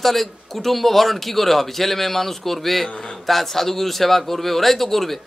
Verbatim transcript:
তাহলে কুটুম্ব ভরণ কি করে হবে? ছেলে মেয়ে মানুষ করবে, তার সাধুগুরু সেবা করবে, ওরাই তো করবে।